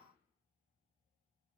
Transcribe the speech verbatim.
(no speech)